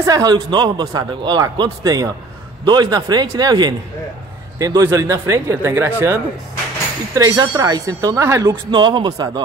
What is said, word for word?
Essa Hilux nova, moçada, olha lá, quantos tem, ó? Dois na frente, né, Eugênio? É. Tem dois ali na frente, ele tá engraxando. E três atrás. Então na Hilux nova, moçada, ó.